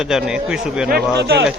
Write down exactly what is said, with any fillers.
હજાર ને એકવીસ રૂપિયાનો ભાવ ચાલે છે।